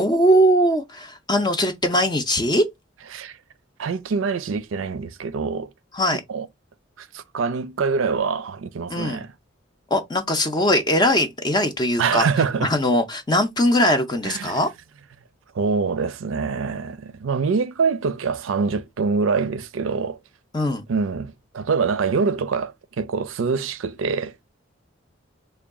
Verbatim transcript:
おー、あの、それって毎日？最近毎日できてないんですけど、はい。おふつかにいっかいぐらいは行きまうん。すね。お、なんかすごい偉い、偉いというか、あの、何分ぐらい歩くんですか？そうですね。まあ短い時はさんじゅっぷんぐらいですけど、うん。うん。例えばなんか夜とか結構涼しくて、